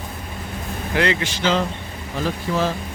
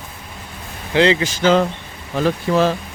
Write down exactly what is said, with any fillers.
হরে কৃষ্ণ, মা লক্ষ্মী মা।